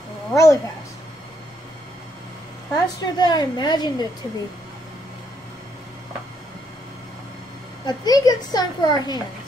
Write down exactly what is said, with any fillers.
really fast. Faster than I imagined it to be. I think it's time for our hands.